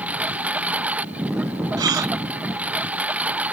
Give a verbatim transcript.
(no speech)